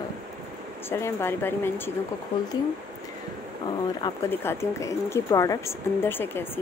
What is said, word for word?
चलिए बारी बारी मैं इन चीज़ों को खोलती हूँ और आपको दिखाती हूँ कि इनकी प्रोडक्ट्स अंदर से कैसी